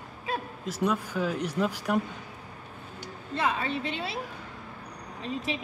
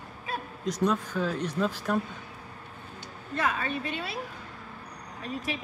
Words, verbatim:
Is Nuf, uh, is Nuf stamp? Yeah, are you videoing? Are you taking?